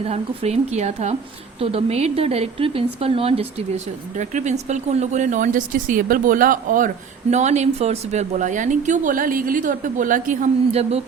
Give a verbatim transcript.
संविधान को फ्रेम किया था, तो the made the directory principal non justifiable. Directory principal को उन लोगों ने नॉन जस्टिफिएबल बोला और नॉन इनफोर्सेबल बोला। यानी क्यों बोला? लीगली तौर पे बोला कि हम जब